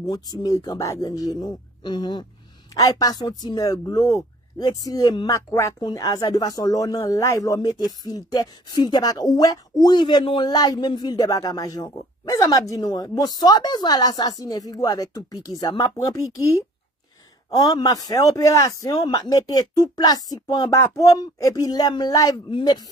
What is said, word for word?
bon turmeric en bas grand genou. Mhm. Ay pas son tineur glow. Retirer macra qu'on a de façon l'on en live, l'on mette filtre, filtre pas ouais, ou rive non live même filtre pas ka manger encore. Mais ça m'a dit non. Bon, so besoin l'assassiner figo avec tout piqui ça. M'a prend piqui. On m'a fait opération, m'a mette tout plastique pour en bas pomme et puis l'aime live mettre